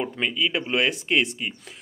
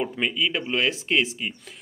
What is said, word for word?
court में EWS case की